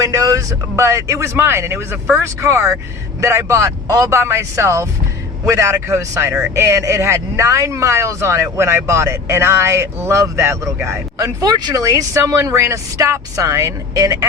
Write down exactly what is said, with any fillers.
windows, but it was mine, and it was the first car that I bought all by myself without a co-signer, and it had nine miles on it when I bought it, and I love that little guy. Unfortunately, someone ran a stop sign in